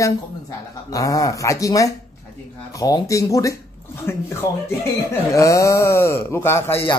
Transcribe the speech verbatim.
ยังครบหนึ่งแสนแล้วครับอ่าขายจริงไหมขายจริงครับของจริงพูดดิของจริงเออลูกค้าใครอยาก